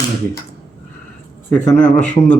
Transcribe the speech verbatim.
নাকি এখানে আমরা সুন্দর